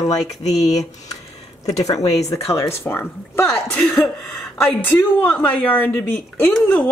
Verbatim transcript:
like the the different ways the colors form. But I do want my yarn to be in the